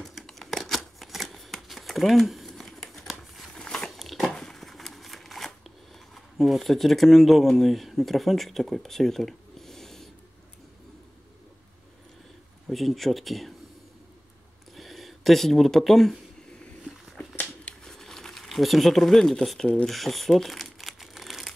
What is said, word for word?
Откроем. Вот, кстати, рекомендованный микрофончик такой, посоветовали. Очень четкий. Тестить буду потом. восемьсот рублей где-то стоил, или шестьсот.